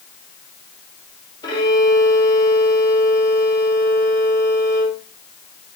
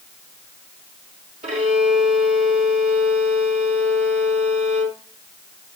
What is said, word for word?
(no speech)